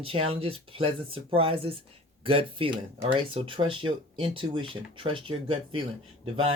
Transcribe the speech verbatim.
challenges, pleasant surprises, gut feeling. All right, so trust your intuition, trust your gut feeling. Divine